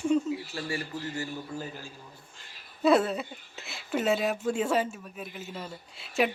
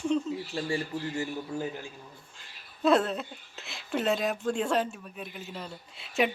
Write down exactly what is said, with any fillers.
വീട്ടിലെന്തെങ്കിലും പുതിയത് വരുമ്പോൾ പിള്ളേർ കളിക്കണ പോലെ. അതെ, പിള്ളേരെ പുതിയ സാധനത്തിൽ കയറി കളിക്കണ പോലെ.